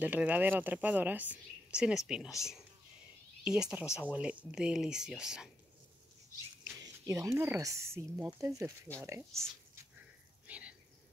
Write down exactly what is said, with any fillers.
de enredadera o trepadoras sin espinos. Y esta rosa huele deliciosa. Y da unos racimotes de flores. Miren,